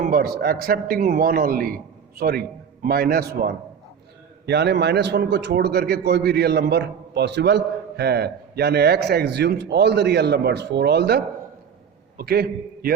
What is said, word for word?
numbers accepting one only, sorry minus one, यानी minus one को छोड़ करके कोई भी रियल नंबर पॉसिबल है, यानी x assumes all the real numbers for all the, okay,